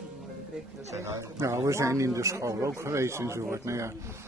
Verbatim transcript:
Nou, we zijn in de school ook geweest en zo. Nou ja,